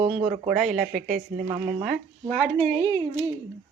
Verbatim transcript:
గోంగూర కూడా ఇలా పెట్టేసింది మా అమ్మమ్మ. వాడిని ఇవి